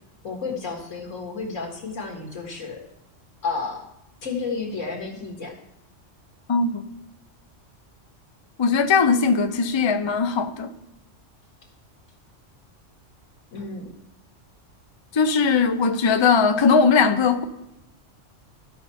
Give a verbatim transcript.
我会比较随和，我会比较倾向于就是，呃，倾听于别人的意见。嗯，我觉得这样的性格其实也蛮好的。嗯就是我觉得可能我们两个